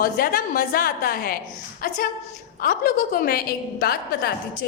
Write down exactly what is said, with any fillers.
बहुत ज़्यादा मज़ा आता है। अच्छा, आप लोगों को मैं एक बात बताती